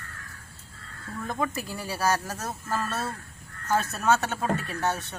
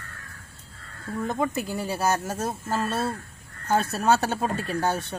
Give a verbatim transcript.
Full പൊട്ടിക്കണില്ല, കാരണം ഇത് നമ്മൾ ആവശ്യത്തിന് മാത്രമല്ല പൊട്ടിക്കേണ്ട ആവശ്യം.